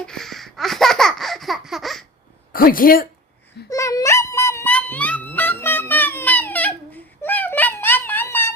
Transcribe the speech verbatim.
ขอคิด